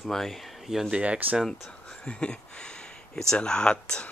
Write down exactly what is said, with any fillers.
My Hyundai Accent. It's a lot.